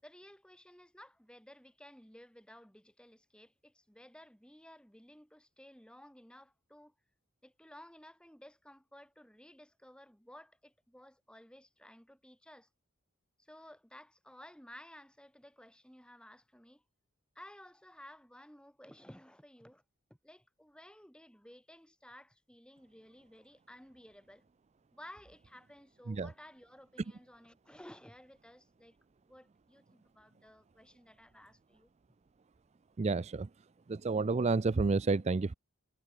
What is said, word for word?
The real question is not whether we can live without digital escape, it's whether we are willing to stay long enough to like too long enough in discomfort to rediscover what it was always trying to teach us. So that's all my answer to the question you have asked for me. I also have one more question for you. Like, when did waiting starts feeling really very unbearable? Why it happens so? Yeah. What are your opinions on it? Please share with us, like, what you think about the question that I've asked to you. Yeah, sure. That's a wonderful answer from your side. Thank you.